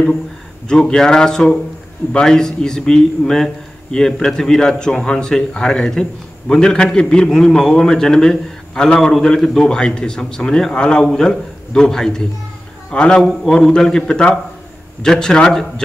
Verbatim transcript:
जो ग्यारह सौ बाईस ईस्वी में ये पृथ्वीराज चौहान से हार गए थे। बुंदेलखंड के वीरभूमि महोबा में जन्मे आला और उदल के दो भाई थे। समझे, आला उदल दो भाई थे। आला और उदल के पिता जक्षराज